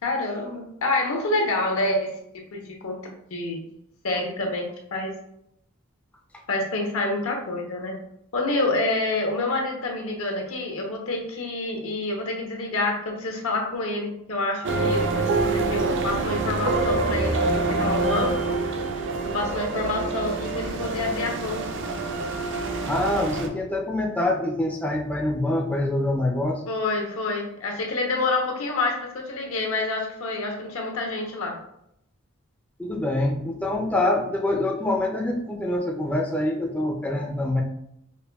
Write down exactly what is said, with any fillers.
Caramba. Ah, é muito legal, né? Esse tipo de, conte- de série também que faz, faz pensar em muita coisa, né? Ô, Nil, é, o meu marido tá me ligando aqui, eu vou ter que ir, eu vou ter que desligar, porque eu preciso falar com ele, porque eu acho que ele precisa que eu passe uma informação pra ele antes de pegar o banco. Eu passo uma informação aqui pra ele poder abrir a conta. Ah, você tinha até comentado que tinha saído para ir no banco para resolver um negócio. Foi, foi. Achei que ele ia demorar um pouquinho mais, por isso que eu te liguei, mas eu acho que foi, eu acho que não tinha muita gente lá. Tudo bem. Então tá, depois, em outro momento a gente continua essa conversa aí, que eu estou querendo também.